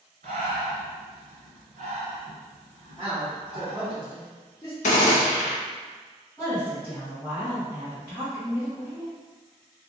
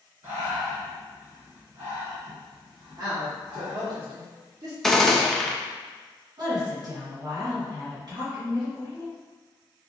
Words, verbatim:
I don't know to protest it. Just let us sit down a while and have a talk and get acquainted.